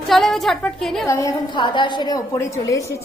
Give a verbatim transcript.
চলো এবার ঝটপট খেয়ে নিই। আমি এখন খাওয়া দাওয়া সেরে ওপরে চলে এসেছি।